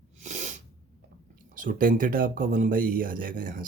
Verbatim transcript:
सो tan theta आपका one by E आ जाएगा यहाँ से।